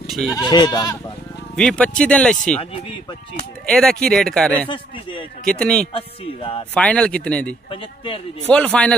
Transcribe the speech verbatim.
ठीक है छह दांत पर भी पच्चीस दिन लस्सी हाँ जी भी पच्चीस एदा की रेट कर रहे हैं कितनी अस्सी हजार फाइनल कितने दी पचहत्तर दी फुल फाइनल